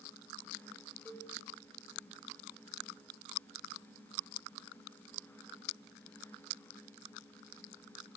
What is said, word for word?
(no speech)